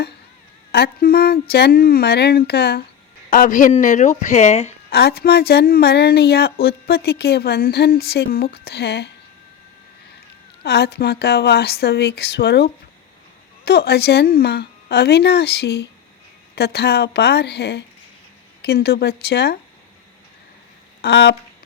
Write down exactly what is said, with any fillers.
आत्मा जन्म मरण का अभिन्न रूप है। आत्मा जन्म मरण या उत्पत्ति के बंधन से मुक्त है। आत्मा का वास्तविक स्वरूप तो अजन्मा, अविनाशी तथा अपार है। किंतु बच्चा, आप